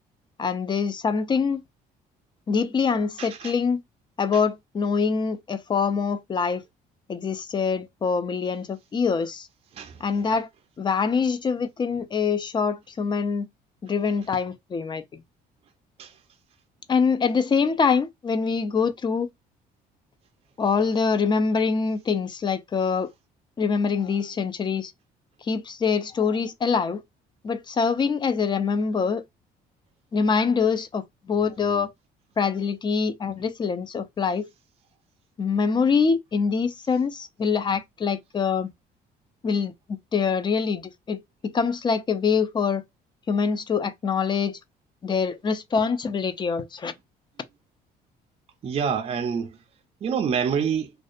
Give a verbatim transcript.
And there is something deeply unsettling about knowing a form of life existed for millions of years and that vanished within a short human driven time frame, I think. And at the same time, when we go through all the remembering things like uh, remembering these centuries keeps their stories alive, but serving as a remember reminders of both the fragility and resilience of life. Memory in this sense will act like uh, will uh, really dif- it becomes like a way for humans to acknowledge their responsibility also. Yeah, and you know, memory